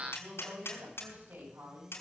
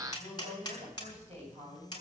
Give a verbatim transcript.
We'll go there first day, Polly.